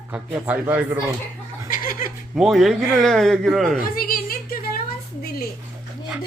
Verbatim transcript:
갈게. 바이바이 그러면. 뭐 얘기를 해 얘기를.